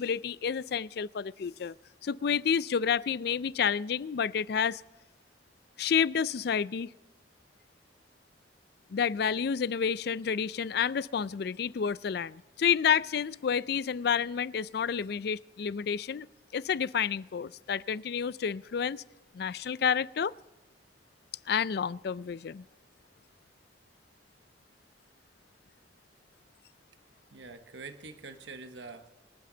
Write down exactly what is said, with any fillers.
Mobility is essential for the future. So, Kuwaiti's geography may be challenging, but it has shaped a society that values innovation, tradition, and responsibility towards the land. So, in that sense, Kuwaiti's environment is not a limita- limitation, it's a defining force that continues to influence national character and long term vision. Yeah, Kuwaiti culture is a